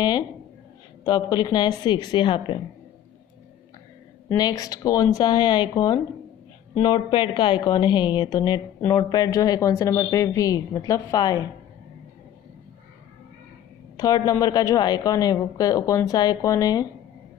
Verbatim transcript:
तो आपको लिखना है सिक्स यहाँ पे। नेक्स्ट कौन सा है आइकॉन, नोटपैड का आइकॉन है ये, तो नेट नोटपैड जो है कौन से नंबर पे, वी मतलब फाइव। थर्ड नंबर का जो आइकॉन है वो कौन सा आइकॉन है,